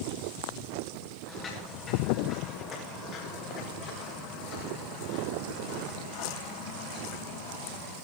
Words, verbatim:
(no speech)